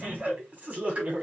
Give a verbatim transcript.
Just looking around.